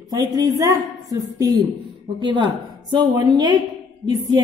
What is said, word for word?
five threes are fifteen. Okay, wow. So one eight is a